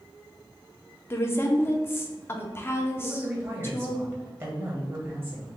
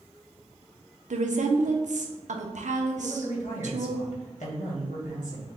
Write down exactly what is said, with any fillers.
The resemblance of a palace to a... and none were passing.